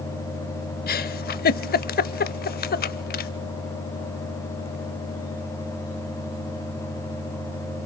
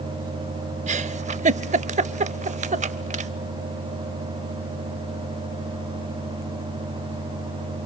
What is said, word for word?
(no speech)